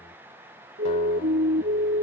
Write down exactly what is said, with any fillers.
(no speech)